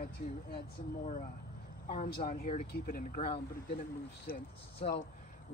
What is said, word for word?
had to add some more uh, arms on here to keep it in the ground, but it didn't move since. So